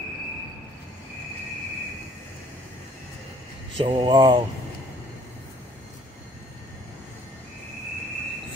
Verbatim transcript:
So, uh,